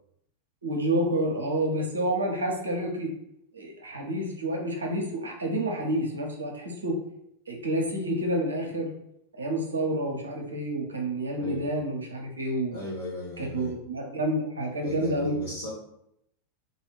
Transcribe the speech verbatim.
وجوكر، اه بس هو عموما حاسس كاريوكي حديث شويه، مش حديث، قديم وحديث في نفس الوقت، تحسه كلاسيكي كده من الاخر، ايام الثوره ومش عارف ايه، وكان ايام ايوه ميدان ومش عارف ايه، ايوه ايوه ايوه ايوه, وكان أيوة. لا جامده، كانت جامده قوي. بالظبط.